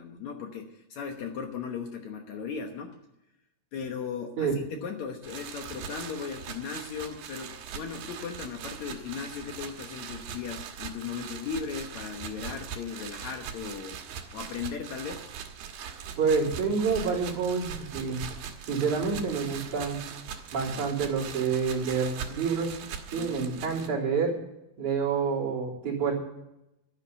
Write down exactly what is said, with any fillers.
¿no? Porque sabes que al cuerpo no le gusta quemar calorías, ¿no? Pero sí. Así te cuento, he estado trotando, voy al gimnasio, pero bueno, tú cuéntame, aparte del gimnasio, ¿qué te gusta hacer en tus días, en tus momentos libres, para liberarte, relajarte o, o aprender tal vez? Pues tengo varios hobbies y sinceramente me gustan bastante lo que es leer libros y me encanta leer, leo tipo